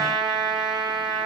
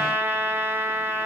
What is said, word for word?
(no speech)